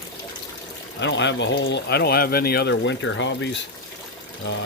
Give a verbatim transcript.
I don't have a whole, I don't have any other winter hobbies. Uh,